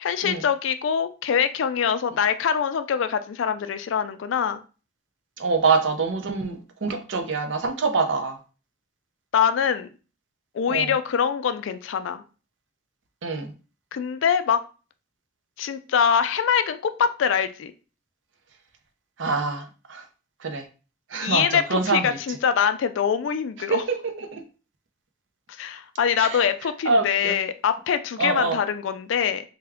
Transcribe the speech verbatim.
음. 현실적이고 계획형이어서 날카로운 성격을 가진 사람들을 싫어하는구나. 어, 맞아. 너무 좀 공격적이야. 나 상처받아. 나는 어, 오히려 그런 건 괜찮아. 응. 근데 막 진짜 해맑은 꽃밭들 알지? 아, 그래. 맞아. 그런 사람도 이엔에프피가 있지. 진짜 나한테 너무 힘들어. 아니, 나도 아, 웃겨. 에프피인데 앞에 두 어, 개만 어, 다른 건데